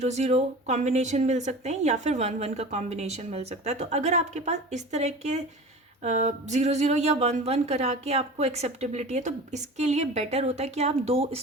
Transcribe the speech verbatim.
Zero zero combination मिल सकते हैं या फिर वन वन का कॉम्बिनेशन मिल सकता है। तो अगर आपके पास इस तरह के ज़ीरो ज़ीरो या वन वन करा के आपको एक्सेप्टेबिलिटी है तो इसके लिए बेटर होता है कि आप दो